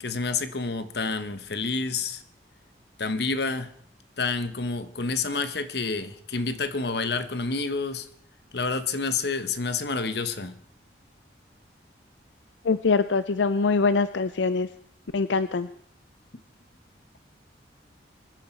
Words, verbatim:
que se me hace como tan feliz, tan viva, tan como con esa magia que, que invita como a bailar con amigos. La verdad se me hace, se me hace maravillosa. Es cierto, sí son muy buenas canciones. Me encantan.